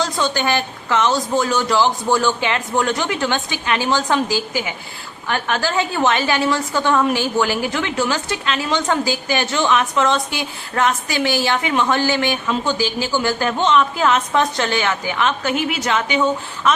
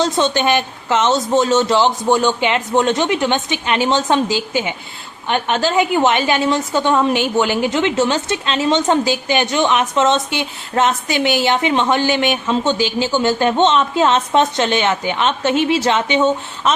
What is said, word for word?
Animals होते हैं, cows बोलो, डॉग्स बोलो, कैट्स बोलो, जो भी डोमेस्टिक एनिमल्स हम देखते हैं, अदर है कि वाइल्ड एनिमल्स का तो हम नहीं बोलेंगे, जो भी डोमेस्टिक एनिमल्स हम देखते हैं जो आस पड़ोस के रास्ते में या फिर मोहल्ले में हमको देखने को मिलते हैं, वो आपके आसपास चले आते हैं। आप कहीं भी जाते हो, आप